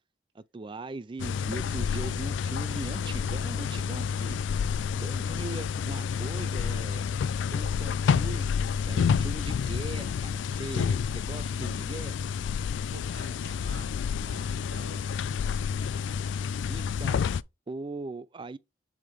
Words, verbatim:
atuais e, e outro dia eu vi um filme antigão, antigão, dois mil e alguma coisa, é, tem um Tom Cruise, é um filme de guerra. Você gosta de filme de guerra? Então, o, aí